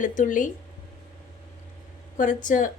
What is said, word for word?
വെളുത്തുള്ളി, കുറച്ച്